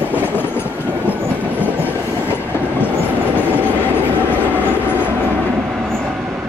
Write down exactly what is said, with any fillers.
(no speech)